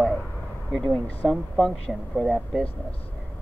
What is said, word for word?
You're doing some function for that business.